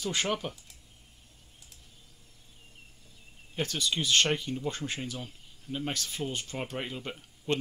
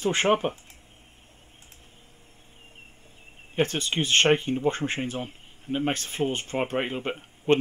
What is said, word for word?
Still sharper. You have to excuse the shaking, the washing machine's on, and it makes the floors vibrate a little bit.